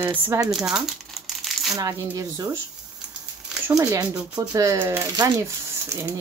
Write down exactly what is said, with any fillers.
سبعة الكرام. انا غادي ندير زوج. شوما اللي عنده بود فاني يعني